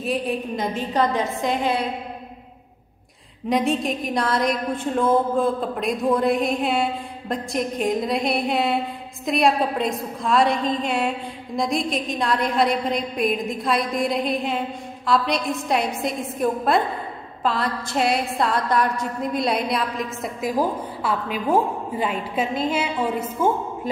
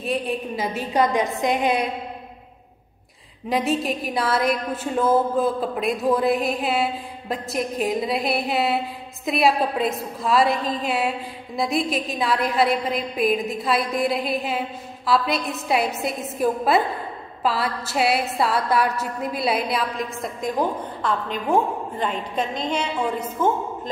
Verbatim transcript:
ये एक नदी का दृश्य है। नदी के किनारे कुछ लोग कपड़े धो रहे हैं, बच्चे खेल रहे हैं, स्त्रियां कपड़े सुखा रही हैं। नदी के किनारे हरे भरे पेड़ दिखाई दे रहे हैं। आपने इस टाइप से इसके ऊपर पाँच छः सात आठ जितनी भी लाइनें आप लिख सकते हो आपने वो राइट करनी है और इसको